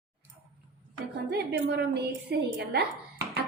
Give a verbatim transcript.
देखो ये मोर मिक्स हो गला